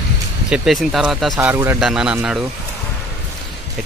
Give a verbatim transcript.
చెప్పేసిన తర్వాత సార్ కూడా డన్ అని అన్నాడు.